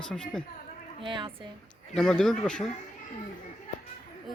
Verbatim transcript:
সাথে হ্যাঁ আছে নাম্বার দিবেন একটু কষ্ট